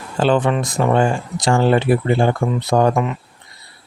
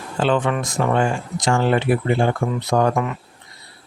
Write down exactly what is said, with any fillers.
Hello friends, നമ്മുടെ ചാനലിൽ ഒരിക്കൽ കൂടി എല്ലാവർക്കും സ്വാഗതം.